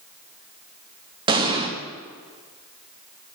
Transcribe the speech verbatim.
(no speech)